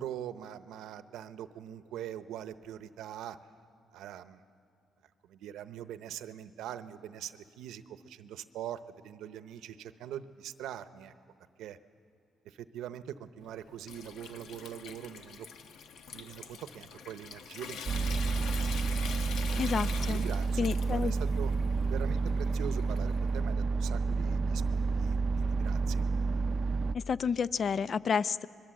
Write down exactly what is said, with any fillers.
ma, ma dando comunque uguale priorità a, a, come dire, al mio benessere mentale, al mio benessere fisico, facendo sport, vedendo gli amici, cercando di distrarmi, ecco, perché effettivamente continuare così, lavoro, lavoro, lavoro, mi rendo, mi rendo conto che anche poi le energie vengono. Esatto. Ti ringrazio, Quindi guarda, è stato veramente prezioso parlare con te, mi hai dato un sacco di, di spunti utili, grazie. è stato un piacere. A presto.